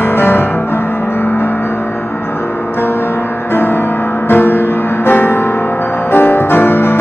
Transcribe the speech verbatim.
(no speech)